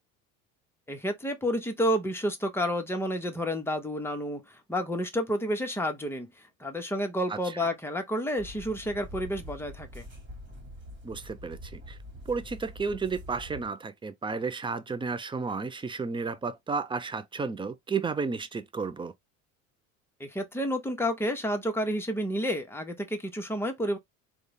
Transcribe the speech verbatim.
এক্ষেত্রে পরিচিত বিশ্বস্ত কারো যেমন এই যে ধরেন দাদু নানু বা ঘনিষ্ঠ প্রতিবেশীর সাহায্য নিন। তাদের সঙ্গে গল্প আচ্ছা, বা খেলা করলে শিশুর শেখার পরিবেশ বজায় থাকে। বুঝতে পেরেছি। পরিচিত কেউ যদি পাশে না থাকে, বাইরে সাহায্য নেওয়ার সময় শিশুর নিরাপত্তা আর স্বাচ্ছন্দ্য কিভাবে নিশ্চিত করব? এক্ষেত্রে নতুন কাউকে সাহায্যকারী হিসেবে নিলে আগে থেকে কিছু সময়